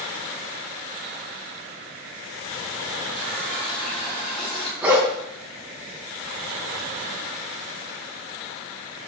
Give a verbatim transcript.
(no speech)